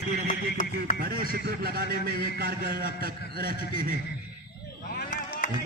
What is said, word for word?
क्योंकि बड़े शतक लगाने में ये कारगर अब तक रह चुके हैं।